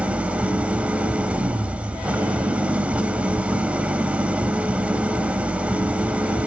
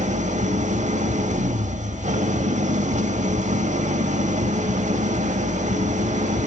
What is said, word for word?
(no speech)